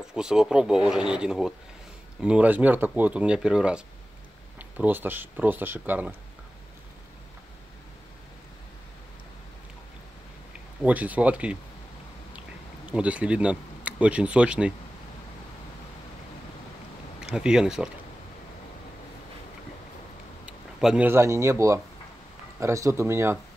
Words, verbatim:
Вкус его пробовал уже не один год. Ну, размер такой вот у меня первый раз. Просто, просто шикарно. Очень сладкий. Вот если видно, очень сочный. Офигенный сорт. Подмерзаний не было. Растет у меня